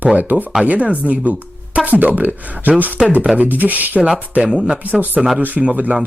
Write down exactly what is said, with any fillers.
poetów, a jeden z nich był taki dobry, że już wtedy, prawie dwieście lat temu, napisał scenariusz filmowy dla